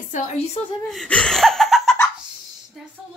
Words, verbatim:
So, are you still tipping? That's so